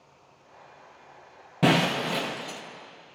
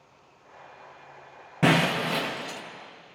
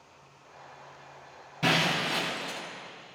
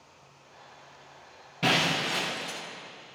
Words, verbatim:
(no speech)